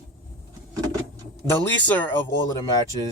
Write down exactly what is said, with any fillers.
the leaser of all of the matches